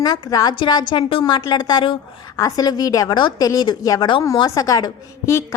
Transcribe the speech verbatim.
నాకు రాజ్ రాజ్ అంటూ మాట్లాడతారు. అసలు వీడెవడో తెలీదు, ఎవడో మోసగాడు. ఈ